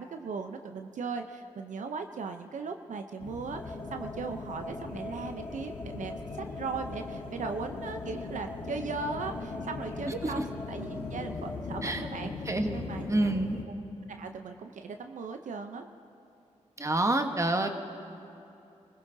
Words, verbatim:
Mấy cái vườn đó tụi mình chơi, mình nhớ quá trời những cái lúc mà trời mưa á, xong rồi chơi một hồi cái xong mẹ la, mẹ kiếm, mẹ mẹ xách roi, mẹ mẹ đòi quýnh á, kiểu như là chơi dơ á, xong rồi chơi biết đâu tại vì gia đình còn sợ mất các bạn, nhưng mà nha, Ừm. nào tụi mình cũng chạy ra tắm mưa hết trơn á. Đó, trời ơi!